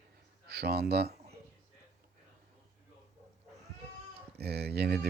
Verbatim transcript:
Şu anda e, yeni